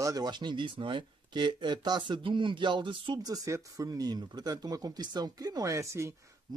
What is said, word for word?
Eu acho que nem disse, não é? Que é a taça do Mundial de sub dezassete feminino. Portanto, uma competição que não é assim